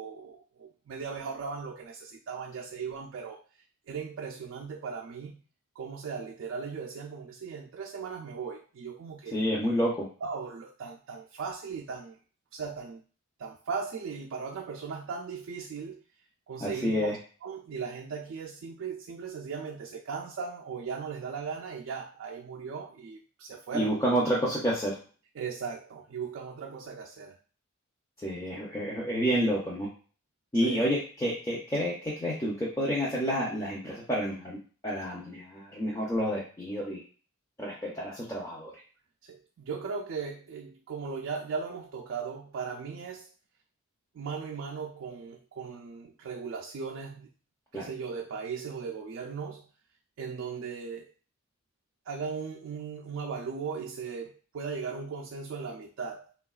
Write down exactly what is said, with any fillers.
o media vez ahorraban lo que necesitaban, ya se iban, pero era impresionante para mí cómo, sea, literal ellos decían como que sí, en tres semanas me voy. Y yo como que, Sí, es muy loco. wow, tan, tan fácil y tan, o sea, tan, tan fácil y para otras personas tan difícil conseguir Así es. información y la gente aquí es simple, simple y sencillamente se cansan o ya no les da la gana y ya, ahí murió y se Y fueron. buscan otra cosa que hacer. Exacto, y buscan otra cosa que hacer. Sí, es, es- es bien loco, ¿no? Y Sí. oye, ¿qué, qué, qué- qué crees tú? ¿Qué podrían hacer las, las empresas para manejar, para manejar mejor los despidos y respetar a sus trabajadores? Sí, yo creo que eh, como lo ya, ya lo hemos tocado, para mí es mano y mano con, con regulaciones, qué sé Claro, yo, de países o de gobiernos, en donde hagan un, un, un avalúo y se pueda llegar a un consenso en la mitad.